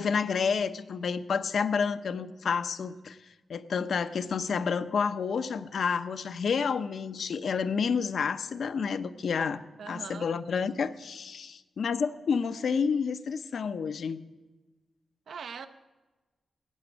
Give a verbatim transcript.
vinagrete também, pode ser a branca, eu não faço é, tanta questão se é a branca ou a roxa. A roxa realmente ela é menos ácida, né, do que a, a cebola Aham. branca, mas eu como sem restrição hoje. É,